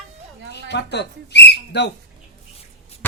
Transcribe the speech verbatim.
পাতো দাও